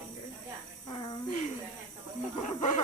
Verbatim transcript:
Um,